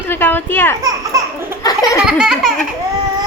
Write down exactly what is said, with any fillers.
Kamu Tia.